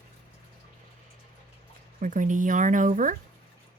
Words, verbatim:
We're going to yarn over